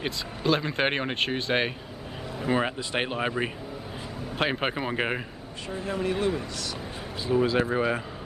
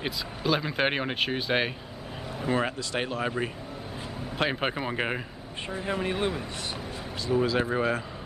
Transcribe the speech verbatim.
It's eleven thirty on a Tuesday and we're at the State Library playing Pokemon Go. Show how many lures. There's lures everywhere.